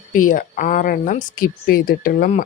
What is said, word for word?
ചെയ്യുക. ആറെണ്ണം സ്കിപ്പ് ചെയ്തിട്ടുള്ള